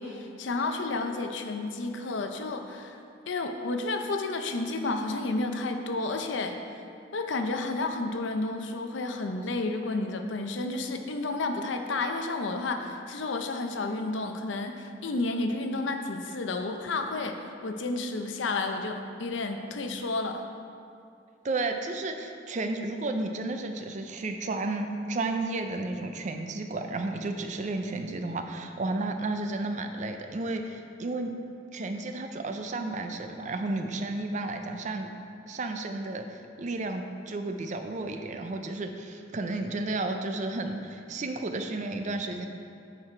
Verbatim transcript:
想要去了解拳击课，就因为我这边附近的拳击馆好像也没有太多，而且我就感觉好像很多人都说会很累，如果你的本身就是运动量不太大，因为像我的话，其实我是很少运动，可能一年也就运动那几次的，我怕会我坚持不下来，我就有点退缩了。对，就是拳，如果你真的是只是去专专业的那种拳击馆，然后你就只是练拳击的话，哇，那那是真的蛮累的，因为因为拳击它主要是上半身嘛，然后女生一般来讲上上身的力量就会比较弱一点，然后就是可能你真的要就是很辛苦的训练一段时间，